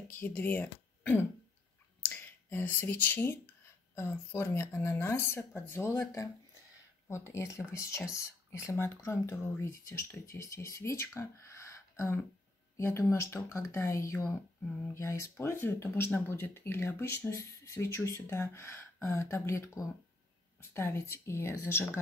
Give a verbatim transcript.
Такие две свечи в форме ананаса под золото. Вот если вы сейчас, если мы откроем, то вы увидите, что здесь есть свечка. Я думаю, что когда ее я использую, то можно будет или обычную свечу сюда, таблетку ставить и зажигать.